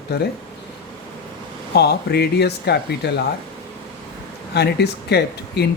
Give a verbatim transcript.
of radius capital R, and it is kept in